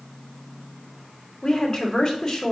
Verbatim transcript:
We had traversed the shore